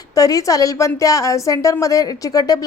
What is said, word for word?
तरी चालेल, पण त्या सेंटरमध्ये चिकटे